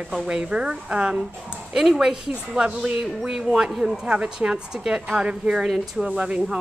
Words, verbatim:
medical waiver. Um, anyway, he's lovely. We want him to have a chance to get out of here and into a loving home.